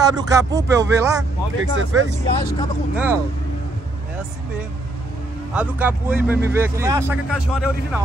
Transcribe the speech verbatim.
Abre o capô pra eu ver lá. O que, que você fez? Viagem, acaba com Não, tudo. É assim mesmo. Abre o capô aí pra me ver aqui. Você vai achar que a caixona é original.